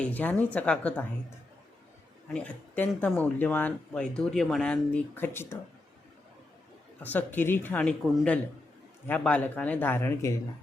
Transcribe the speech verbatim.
तेजाने चकाकत आहेत आणि अत्यंत मौल्यवान वैदूर्यमण्यांनी खचित असं किरीट आणि कुंडल ह्या बालकाने धारण केलेलं आहे.